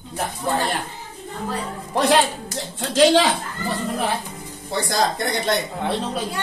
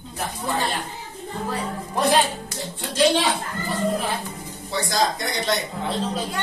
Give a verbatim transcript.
Lah, buaya. Poisa, sa jail na. Poisa, kira-kira. Ayun ang